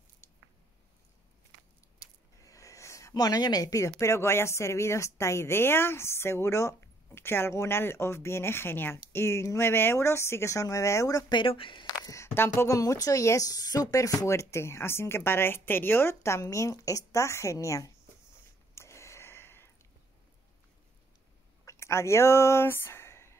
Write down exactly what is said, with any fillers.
Bueno, yo me despido. Espero que os haya servido esta idea. Seguro que alguna os viene genial. Y nueve euros, sí que son nueve euros, pero tampoco mucho y es súper fuerte. Así que para el exterior también está genial. Adiós.